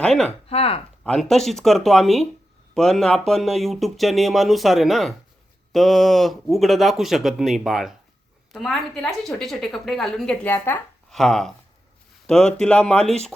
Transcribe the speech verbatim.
आहे ना. हा आणि तशीच करतो आम्ही, पण आपण यूट्यूबच्या नियमानुसार आहे ना तर उघडं दाखवू शकत नाही बाळ. तर मग आम्ही तिला असे छोटे छोटे कपडे घालून घेतले आता. हा तर तिला मालिश